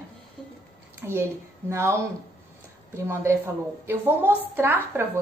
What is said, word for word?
E ele, não. O primo André falou, eu vou mostrar pra